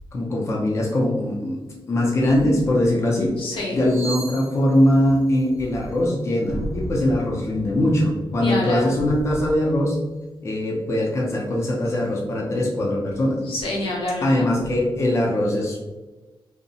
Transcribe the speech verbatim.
como con familias como más grandes, por decirlo así, de Sí, alguna otra forma eh, el arroz llena y pues el arroz rinde mucho. ni Cuando tú haces hablar. una taza de arroz, eh, puede alcanzar con esa taza de arroz para tres, cuatro personas. Sí, ni hablar, ni hablar. Además que el arroz es